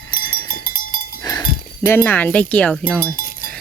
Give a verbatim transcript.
เดือนหนานได้เกี่ยวพี่น้อง